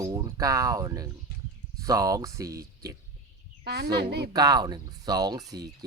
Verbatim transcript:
ศูนย์เก้าหนึ่งสองสี่เจ็ดศูนย์เก้าหนึ่งสองสี่เจ็ด